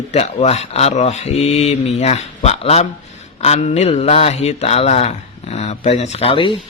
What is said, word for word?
dakwah ar-rahimiyah fa'lam anillahi ta'ala. Nah, banyak sekali